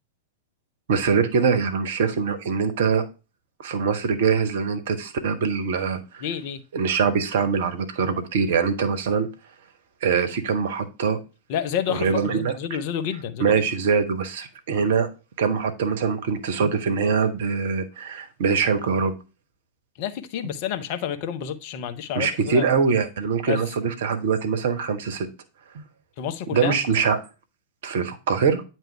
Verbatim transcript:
بس غير كده يعني مش شايف ان ان انت في مصر جاهز لان انت تستقبل آه، ليه ليه؟ ان الشعب يستعمل عربيات كهرباء كتير. يعني انت مثلا آه، في كم محطة لا، زادوا اخر قريبة فتره جدا، منك؟ زادوا زادوا جدا زادوا جدا. ماشي زادوا، بس هنا كم محطة مثلا ممكن تصادف ان هي ب- بتشحن كهرباء؟ لا، في كتير بس انا مش عارف اماكنهم بالظبط عشان ما عنديش عربيه مش كتير كهرباء. قوي يعني، ممكن انا بس صادفت لحد دلوقتي مثلا خمسة ستة. في مصر ده كلها. مش مش ع- في, في القاهرة.